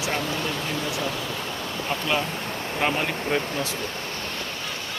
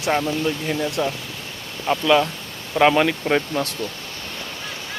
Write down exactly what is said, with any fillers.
आनंद घेण्याचा आपला प्रामाणिक प्रयत्न असतो.